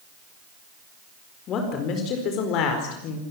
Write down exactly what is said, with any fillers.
What the mischief is a last?